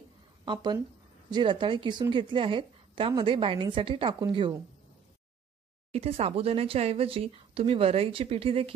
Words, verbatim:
आपण जी रताळे किसून घेतले आहेत त्यामध्ये बाइंडिंगसाठी टाकून घेऊ। इथे साबुदाण्याच्या ऐवजी तुम्ही वरईची पिठी देखील